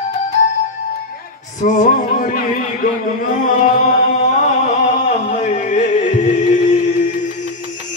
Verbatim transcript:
Soni Guna